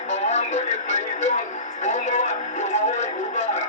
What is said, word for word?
Bağımlı gitme, gidin. Bomba var. Bomba var burada.